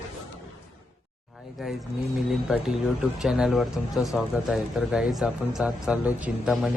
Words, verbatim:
Hi guys, मी Milind Patil YouTube चॅनलवर तुमचं स्वागत आहे. तर गाईज आपण आज चाललो चिंतामणी